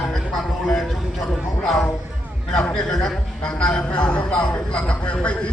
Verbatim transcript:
ก็จะมาดูแลชุมชนของเรานะครับเนี่ยเลยครับนายอำเภอของเราระดับอำเภอไม่